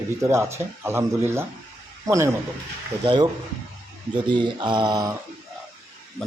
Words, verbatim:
ভিতরে আছে আলহামদুলিল্লাহ মনের মতো। তো যাই হোক, যদি